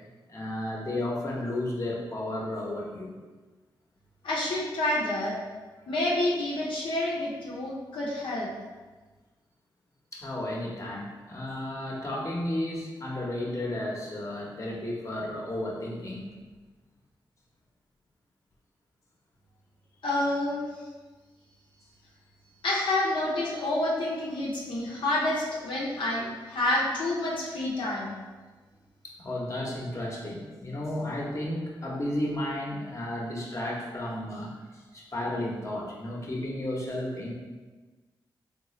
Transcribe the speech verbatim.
Uh, they often lose their power over you. I should try that. Maybe even sharing with you could help. Oh, anytime. Uh, talking is underrated as uh, therapy for overthinking. Um, I have noticed overthinking hits me hardest when I have too much free time. Oh, that's interesting. You know, I think a busy mind uh, distracts from uh, spiraling thoughts. You know, keeping yourself in